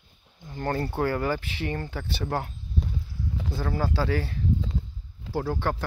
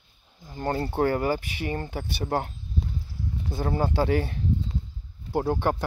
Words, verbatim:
malinko je vylepším, tak třeba zrovna tady pod okapem